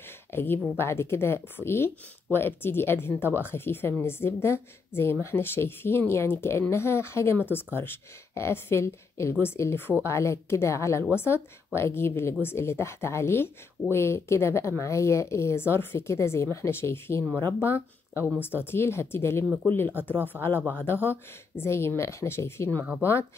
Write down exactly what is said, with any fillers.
اجيبه بعد كده فوقيه وابتدي ادهن طبقة خفيفة من الزبدة زي ما احنا شايفين، يعني كأنها حاجة ما تذكرش. اقفل الجزء اللي فوق على كده على الوسط واجيب الجزء اللي تحت عليه، وكده بقى معايا ظرف كده زي ما احنا شايفين مربع او مستطيل. هبتدي الم كل الاطراف على بعضها زي ما احنا شايفين مع بعض.